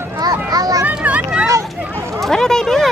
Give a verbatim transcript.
What are they doing?